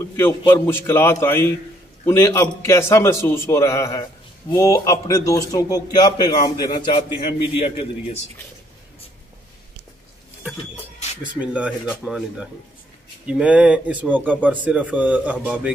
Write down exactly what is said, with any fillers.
के ऊपर मुश्किलात आई, उन्हें अब कैसा महसूस हो रहा है, वो अपने दोस्तों को क्या पैगाम देना चाहते हैं मीडिया के जरिए से? बिस्मिल्लाहिर्रहमानिर्रहीम। जी मैं इस मौका पर सिर्फ अहबाब